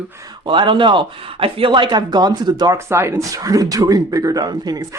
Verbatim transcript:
Well, I don't know. I feel like I've gone to the dark side and started doing bigger diamond paintings.